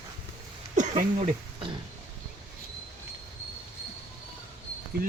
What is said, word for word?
ಹೆಂಗೆ ನೋಡಿ ಇಲ್ಲಿ